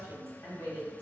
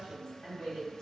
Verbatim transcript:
and waited